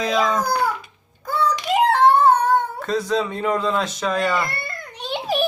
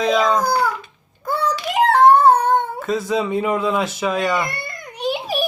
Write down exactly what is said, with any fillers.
Kızım in oradan aşağıya.